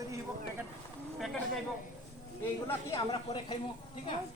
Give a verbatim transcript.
এইগুলা কি আমরা পরে খাইমু, ঠিক আছে?